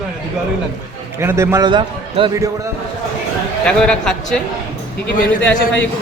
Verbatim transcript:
এখানে দেবমাল দাদা দাদা ভিডিও করে দাও। দেখো এরা খাচ্ছে, কি কি মেনুতে আছে ভাই একটু